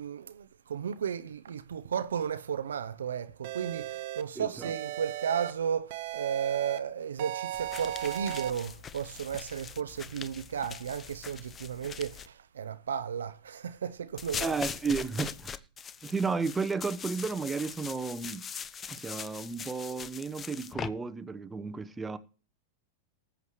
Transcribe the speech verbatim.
comunque il, il tuo corpo non è formato, ecco, quindi non so esatto. se in quel caso eh, esercizi a corpo libero possono essere forse più indicati, anche se oggettivamente è una palla, secondo me. Eh sì, sì no, quelli a corpo libero magari sono sia un po' meno pericolosi, perché comunque sia